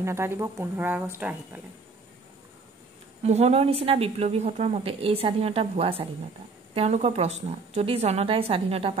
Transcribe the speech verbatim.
স্বাধীনতা দিৱস পোন্ধৰ আগষ্ট আহি পালে মোহনৰ নিচিনা বিপ্লৱীহঁতৰ মতে এই স্বাধীনতা ভুৱা স্বাধীনতা তেওঁলোকৰ প্ৰশ্ন যদি জনতাই স্বাধীনতা